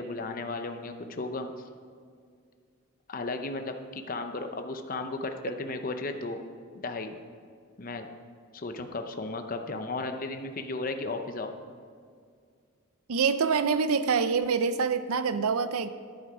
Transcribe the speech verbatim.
बुलाने वाले होंगे, कुछ होगा। हालांकि मतलब कि काम करो, अब उस काम को करते करते मेरे को बच गए दो ढाई। मैं सोचूं कब सोऊंगा कब जाऊंगा, और अगले दिन भी फिर ये हो रहा है कि ऑफिस आओ। ये तो मैंने भी देखा है, ये मेरे साथ इतना गंदा हुआ था।